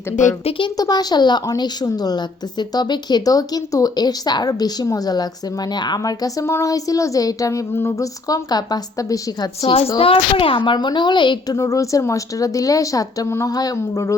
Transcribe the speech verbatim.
দেখতে কিন্তু মাশাআল্লাহ অনেক সুন্দর লাগতেছে, তবে খেতেও কিন্তু এর চেয়ে আরো বেশি মজা লাগছে। মানে আমার কাছে মনে হয়েছিল যে এটা আমি নুডলস কম কা পাস্তা বেশি খাচ্ছি। সস দেওয়ার পরে আমার মনে হলো একটু নুডলসের মশলাটা দিলে স্বাদটা মনে হয়